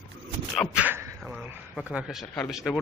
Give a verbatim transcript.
Hop. Tamam. Bakın arkadaşlar, kardeşi de burada.